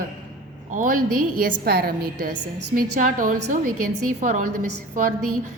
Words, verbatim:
all the S parameters. Smith chart also we can see for all the for the